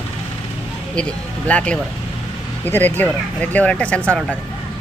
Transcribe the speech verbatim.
ఇది black liver, ఇది red liver. Red liver అంటే సెన్సార్ ఉంటుంది.